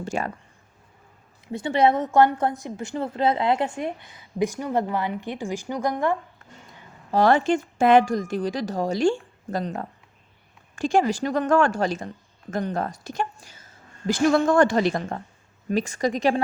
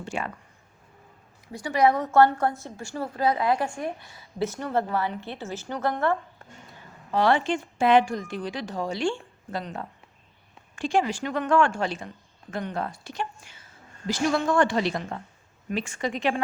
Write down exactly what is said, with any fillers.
प्रयाग। विष्णु प्रयाग को कौन कौन सी विष्णु प्रयाग आया कैसे? विष्णु भगवान की तो विष्णु गंगा, और किस पैर धुलती हुई तो धौली गंगा। ठीक है, विष्णु गंगा और धौली गंगा। ठीक है, विष्णु गंगा और धौली गंगा मिक्स करके क्या बना